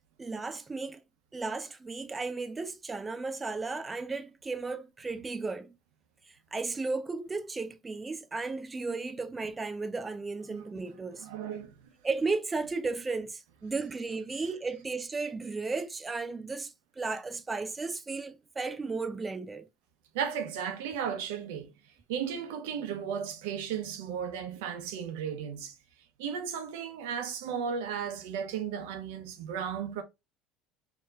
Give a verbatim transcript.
Last week, last week I made this chana masala and it came out pretty good. I slow cooked the chickpeas and really took my time with the onions and tomatoes. It made such a difference. The gravy, it tasted rich and the spla- spices feel felt more blended. That's exactly how it should be. Indian cooking rewards patience more than fancy ingredients. Even something as small as letting the onions brown